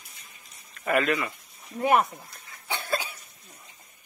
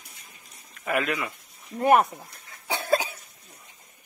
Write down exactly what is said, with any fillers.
आले ना नाही असं